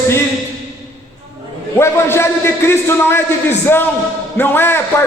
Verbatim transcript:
Espírito. O Evangelho de Cristo não é divisão, não é partido.